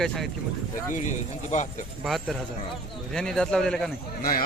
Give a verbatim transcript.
काय सांगितली मग बहात्तर बहात्तर हजार ह्यानी दात लावलेला का नाही?